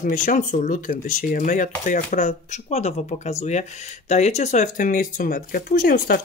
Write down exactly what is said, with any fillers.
w miesiącu lutym wysiejemy, ja tutaj akurat przykładowo pokazuję, dajecie sobie w tym miejscu metkę, później ustawcie